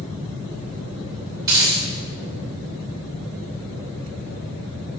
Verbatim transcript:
(no speech)